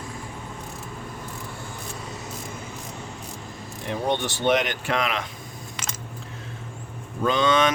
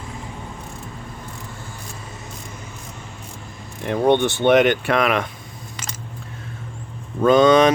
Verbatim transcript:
And we'll just let it kind of run